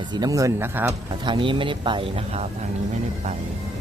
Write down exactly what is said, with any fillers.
สีน้ำเงินนะครับทางนี้ไม่ได้ไปนะครับทางนี้ไม่ได้ไป